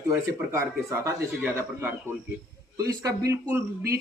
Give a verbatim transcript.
तो ऐसे प्रकार के सात आधे से ज्यादा प्रकार खोल के, तो इसका बिल्कुल बीच